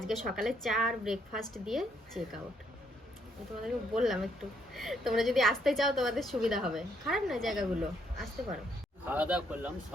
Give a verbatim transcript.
আজকে সকালে চা আর ব্রেকফাস্ট দিয়ে চেক আউট। তোমাদেরকে বললাম একটু তোমরা যদি আসতে চাও তোমাদের সুবিধা হবে, খারাপ না জায়গাগুলো, আসতে পারো। খাওয়া দাওয়া করলাম।